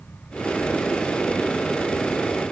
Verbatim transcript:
(no speech)